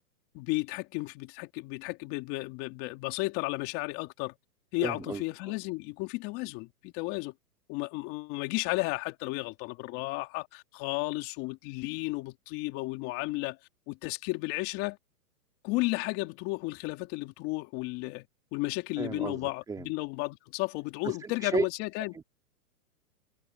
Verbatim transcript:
بيتحكم في بتتحكم بيتحكم ب ب ب ب باسيطر على مشاعري أكتر، هي فاهم عاطفية، قصدك. فلازم يكون في توازن، في توازن، وما وما أجيش عليها حتى لو هي غلطانة، بالراحة خالص وباللين وبالطيبة والمعاملة والتذكير بالعِشرة، كل حاجة بتروح والخلافات اللي بتروح وال والمشاكل اللي فاهم بيننا قصدك، وبعض فاهم. بيننا وبين بعض بتتصفى وبتعود بس أنت وبترجع شايف رومانسية تاني.